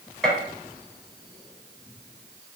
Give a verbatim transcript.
(no speech)